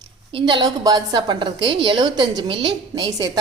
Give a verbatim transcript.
இந்த அளவுக்கு பாதுஷா பண்ணுறதுக்கு எழுபத்தஞ்சு மில்லி நெய் சேர்த்தா